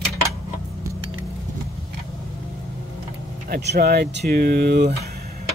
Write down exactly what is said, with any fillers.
I tried to